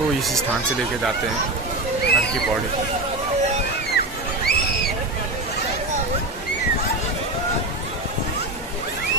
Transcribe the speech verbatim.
तो इस स्थान से लेके जाते हैं हर की पौड़ी।